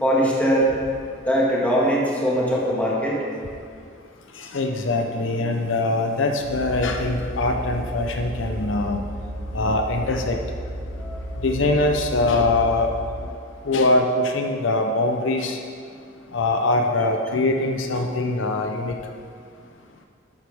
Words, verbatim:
polyester that dominates so much of the market. Exactly, and uh, that's where I think art and fashion can uh, uh, intersect. Designers uh, who are pushing the boundaries uh, are uh, creating something uh, unique.